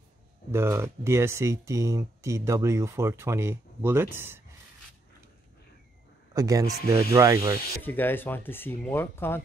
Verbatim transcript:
the D S eighteen T W four twenty bullets against the driver. If you guys want to see more content